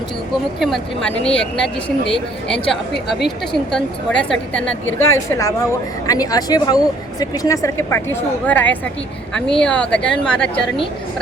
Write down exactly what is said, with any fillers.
उपमुख्यमंत्री माननीय एकनाथजी शिंदे यांच्या अभि अभिष्ट चिंतन होण्यासाठी त्यांना दीर्घ आयुष्य लाभावं आणि असे भाऊ श्रीकृष्णासारखे पाठीशी उभं राहण्यासाठी आम्ही गजानन महाराज चरणी